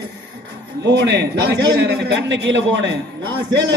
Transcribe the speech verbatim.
மூணு கண்ணு கீழே போனேன்.